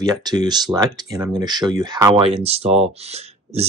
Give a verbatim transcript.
yet to select, and I'm going to show you how I install